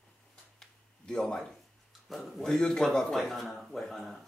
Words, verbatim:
the Almighty. Why not? Why not?